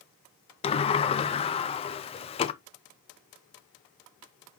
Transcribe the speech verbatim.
(no speech)